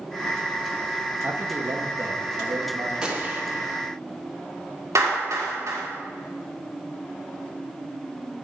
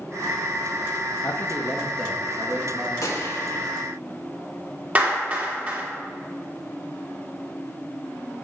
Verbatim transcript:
After the eleventh day, I wrote to my mother.